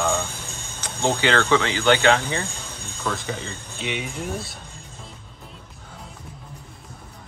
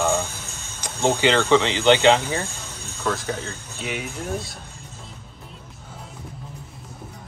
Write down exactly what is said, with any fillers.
uh, locator equipment you'd like on here. Of course, got your gauges.